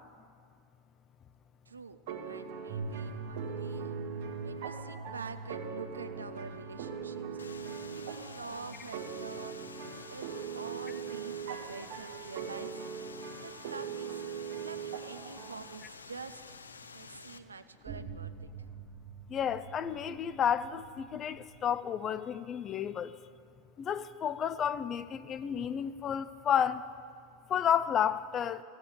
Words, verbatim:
true. I mean, we, we, we sit back and look at our relationships, talk and talk, all these effects and realize love is love in any form is just messy, magical and worth it. Yes, and maybe that's the secret. Stop overthinking labels. Just focus on making it meaningful, fun, full of laughter,